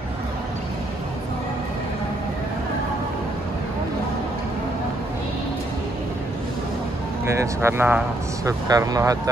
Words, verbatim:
Ini karena Soekarno Hatta